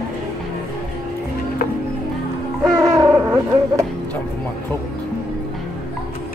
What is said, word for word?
Time for my coat.